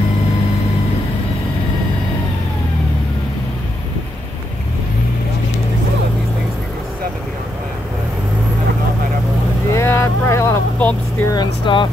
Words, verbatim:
Yeah, probably a lot of bump steer and stuff.